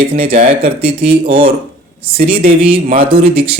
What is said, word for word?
देखने जाया करती थी और श्रीदेवी माधुरी दीक्षित